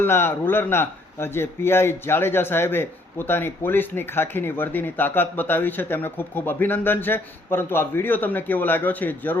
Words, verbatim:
રૂરલના જે પીઆઈ જાડેજા સાહેબે પોતાની પોલીસની ખાખીની વર્દીની તાકાત બતાવી છે, તેમને ખૂબ ખૂબ અભિનંદન છે. પરંતુ આ વિડીયો તમને કેવો લાગ્યો છે જરૂર